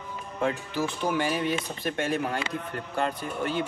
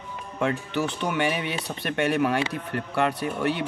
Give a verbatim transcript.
but दोस्तों मैंने ये सबसे पहले मंगाई थी फ्लिपकार्ट से और ये